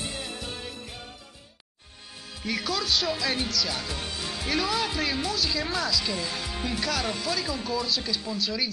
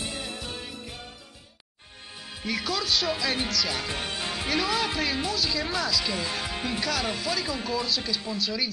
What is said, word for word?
Il corso è iniziato e lo apre Musica e Maschere, un caro fuori concorso che sponsorizza